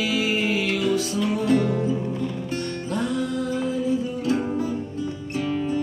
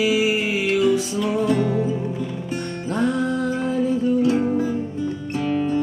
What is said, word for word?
usnu